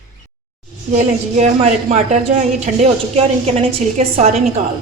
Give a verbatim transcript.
ये लें जी, ये हमारे टमाटर जो हैं ये ठंडे हो चुके हैं और इनके मैंने छिलके सारे निकाल